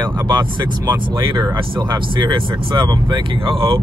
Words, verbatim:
About six months later, I still have Sirius X M. I'm thinking, uh-oh.